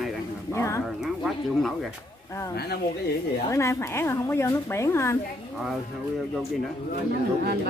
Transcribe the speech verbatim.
Dạ. Nó quá chịu không nổi rồi. Ờ. Nãy nó mua cái gì cái gì hả? Bữa nay khỏe rồi, không có vô nước biển hả anh? Ờ, vô, vô chi nữa.